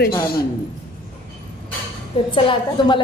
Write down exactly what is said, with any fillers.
तर चला आता तुम्हाला